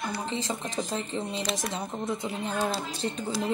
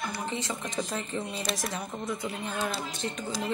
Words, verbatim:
আমাকেই সব কাজ করতে হয়, কেউ মেয়েরা এসে জামা কাপড়ও তোলে নি। আবার রাত্রে একটু